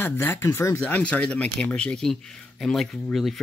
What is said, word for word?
God, that confirms it. I'm sorry that my camera's shaking. I'm like really